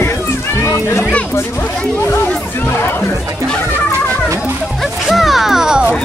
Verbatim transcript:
Let's go!